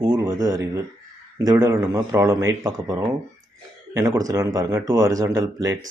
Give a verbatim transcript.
ஊர்வது அறிவு. இந்த வீடியோவில் நம்ம ப்ராப்ளம் எயிட் பார்க்க போகிறோம். என்ன கொடுத்துருக்கான்னு பாருங்கள். Two horizontal plates